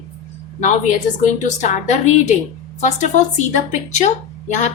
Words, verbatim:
Now we are just going to start the reading. First of all, see the picture. यहाँ